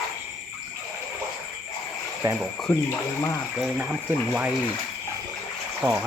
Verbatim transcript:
แฟนบอกขึ้นไวมากเลยน้ำขึ้นไว